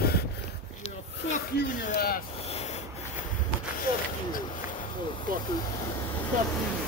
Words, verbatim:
Yeah, fuck you and your ass. Fuck you, motherfucker. Fuck you.